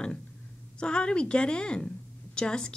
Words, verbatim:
So how do we get in? Just